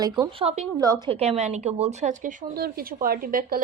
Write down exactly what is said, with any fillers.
আসসালামাইকুম shopping blog থেকে আমি আনিকা বলছি। আজকে সুন্দর কিছু পার্টি ব্যাগ কালেকশন